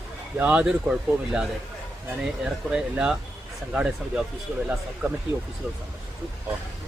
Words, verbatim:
യാതൊരു കുഴപ്പവുമില്ലാതെ ഞാൻ ഏറെക്കുറെ എല്ലാ സംഘാടക സമിതി ഓഫീസുകളും എല്ലാ സബ് കമ്മിറ്റി ഓഫീസുകളും സന്ദർശിച്ചു.